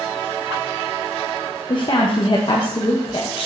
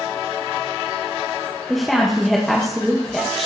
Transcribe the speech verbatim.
We found he had absolute pitch.